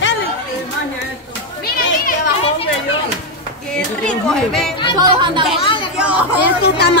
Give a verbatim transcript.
Mire, mire, qué rico se ve. Todos andan mal. Esto está mal.